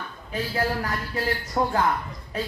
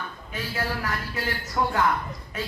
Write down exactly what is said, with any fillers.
এই গেল নারিকেলের ছোগা।